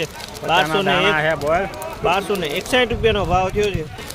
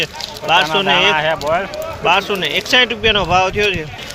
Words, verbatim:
બારસો ને એક બારસો ને એકસાઠ રૂપિયાનો ભાવ થયો છે।